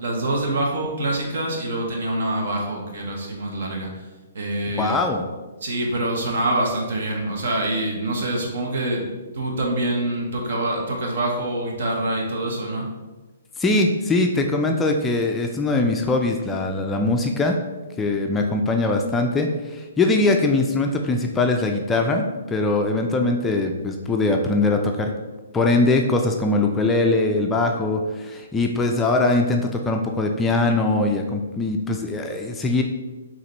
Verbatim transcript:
Las dos del bajo clásicas y luego tenía una abajo que era así más larga. Eh, ¡Wow! sí, pero sonaba bastante bien. O sea, y no sé, supongo que tú también tocaba, tocas bajo, guitarra y todo eso, ¿no? Sí, sí, te comento de que es uno de mis hobbies, la, la- la música, que me acompaña bastante. Yo diría que mi instrumento principal es la guitarra, pero eventualmente pues pude aprender a tocar, por ende, cosas como el ukelele, el bajo, y pues ahora intento tocar un poco de piano y, acom- y, pues eh, seguir